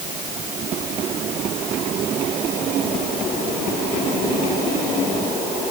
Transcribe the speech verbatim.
(no speech)